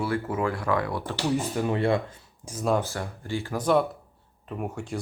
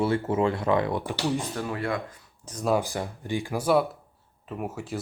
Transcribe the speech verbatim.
велику роль грає. От таку істину я дізнався рік назад, тому хотів